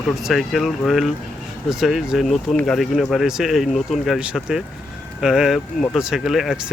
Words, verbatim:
motorcycle royal যে নতুন গাড়িগুলো বেরিয়েছে, এই নতুন গাড়ির সাথে মোটরসাইকেলে